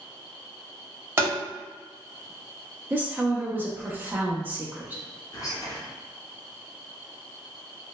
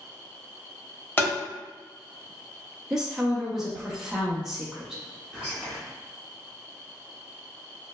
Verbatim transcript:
This, however, was a profound secret.